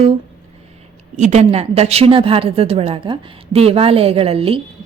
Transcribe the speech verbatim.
ಇದನ್ನು ದಕ್ಷಿಣ ಭಾರತದೊಳಗ ದೇವಾಲಯಗಳಲ್ಲಿ